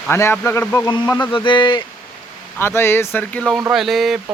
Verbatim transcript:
आणि आपल्याकडे बघून म्हणत होते आता हे सरकी लावून राहिले.